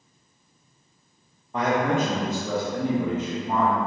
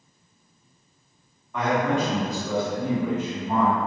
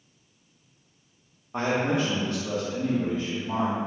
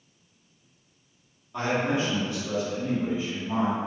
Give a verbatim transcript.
I have mentioned this lest anybody should marvel.